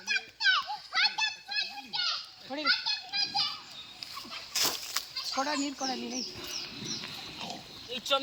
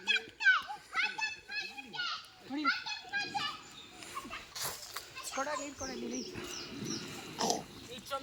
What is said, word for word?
ಕೊಡ ನೀರು ಕೊಡ ನೀನು